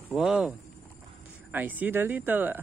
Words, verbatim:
Wow, I see the little